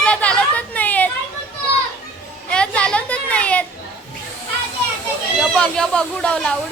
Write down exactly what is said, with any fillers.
चालतच नाही येत चालतच नाही येत बघ बघ उडवला